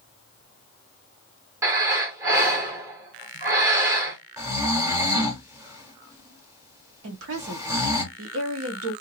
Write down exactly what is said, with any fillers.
And presently, the area